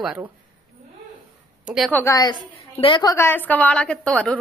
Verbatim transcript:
देखो गाइस, देखो गाइस कवाड़ा कितो